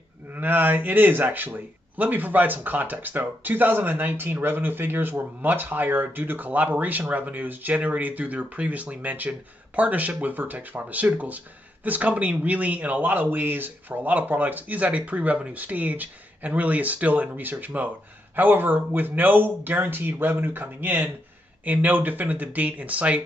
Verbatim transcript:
Nah, it is actually. Let me provide some context though. two thousand nineteen revenue figures were much higher due to collaboration revenues generated through their previously mentioned partnership with Vertex Pharmaceuticals. This company really, in a lot of ways, for a lot of products, is at a pre-revenue stage and really is still in research mode. However, with no guaranteed revenue coming in and no definitive date in sight